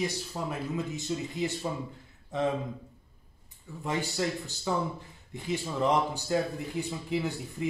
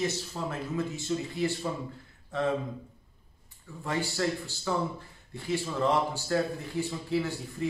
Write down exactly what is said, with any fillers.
gees van, hy noem het hier so, die gees van um, wysheid, verstand, die gees van raad en sterkte, die gees van kennis, die vrede,